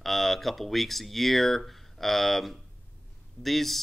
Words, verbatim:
uh, a couple weeks a year. Um, these